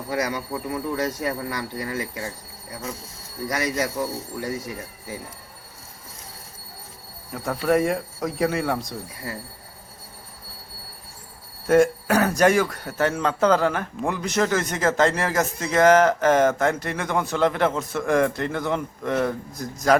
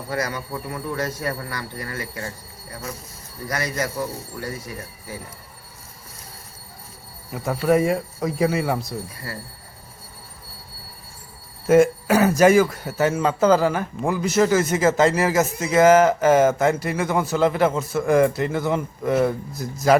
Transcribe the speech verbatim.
তারপরে আমার ফটো মটো উঠাইছে, এখন নাম ঠিকানা লিখে রাখছে, এখন গাড়ি দেখো উঠে দিচ্ছে এটা তাই না। তারপরে ওইখানেই নামছে। হ্যাঁ তো যাই হোক, তাই মারতে পারে না। মূল বিষয়টা হয়েছে গিয়ে তাইনের কাছ থেকে তাই ট্রেনে যখন চলাফেরা করছো, ট্রেনে যখন